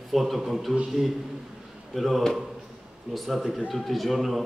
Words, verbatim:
foto con tutti, però lo sapete che tutti i giorni